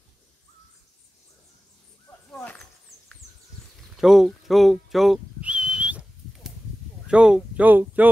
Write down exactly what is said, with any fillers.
Chu chu chu chu chu chu.